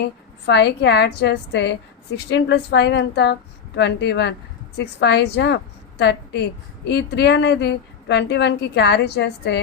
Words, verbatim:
ఫైవ్కి యాడ్ చేస్తే sixteen plus five ఎంత, ట్వంటీ వన్. సిక్స్ ఫైవ్ జా థర్టీ. ఈ త్రీ అనేది ట్వంటీ వన్కి క్యారీ చేస్తే